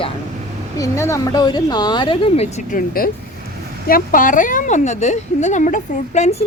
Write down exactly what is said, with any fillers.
ആണ്. പിന്നെ നമ്മുടെ ഒരു നാരകം വെച്ചിട്ടുണ്ട്. ഞാൻ പറയാൻ വന്നത് ഇന്ന് നമ്മുടെ ഫ്രൂട്ട് പ്ലാന്റ്സിന്